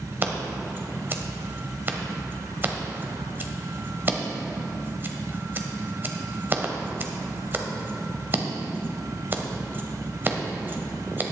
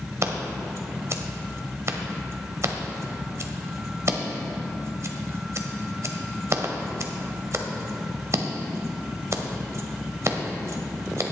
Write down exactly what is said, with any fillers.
(no speech)